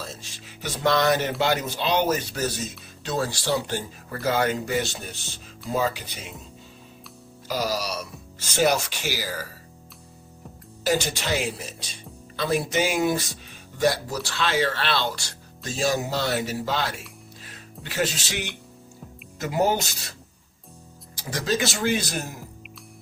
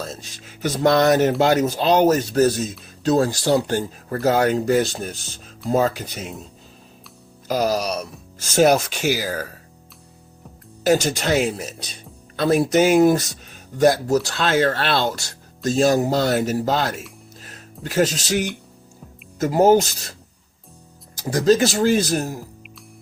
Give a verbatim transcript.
His mind and body was always busy doing something regarding business, marketing, um, self-care, entertainment. I mean, things that would tire out the young mind and body. Because you see, the most, the biggest reason